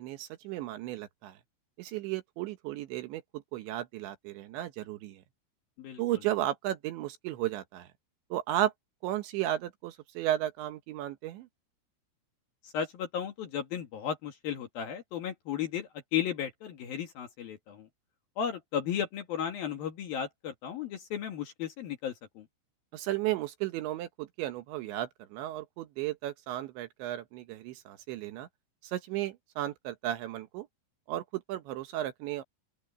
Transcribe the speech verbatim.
इन्हें सच में मानने लगता है। इसीलिए थोड़ी-थोड़ी देर में खुद को याद दिलाते रहना ज़रूरी है। तो बिल्कुल। जब आपका दिन मुश्किल हो जाता है, तो आप कौन-सी आदत को सबसे ज़्यादा काम की मानते हैं? सच बताऊं तो जब दिन बहुत मुश्किल होता है तो मैं थोड़ी देर अकेले बैठकर गहरी सांसें लेता हूँ और कभी अपने पुराने अनुभव भी याद करता हूँ जिससे मैं मुश्किल से निकल सकूं। असल में मुश्किल दिनों में खुद के अनुभव याद करना और खुद देर तक शांत बैठकर अपनी गहरी सांसें लेना सच में शांत करता है मन को और खुद पर भरोसा रखने